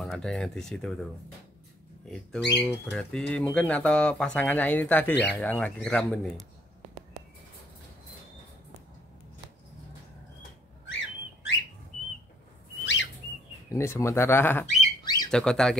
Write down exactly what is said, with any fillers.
Ada yang di situ tuh. Itu berarti mungkin atau pasangannya ini tadi ya yang lagi ngeram ini. Ini sementara cokotal